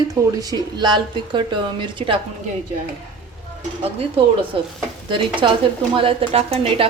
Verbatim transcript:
थोडीशी लाल तिखट मिरची टाकून घ्यायची आहे, अगदी थोडंसं. जर इच्छा असेल तुम्हाला तर टाका, नाही टाक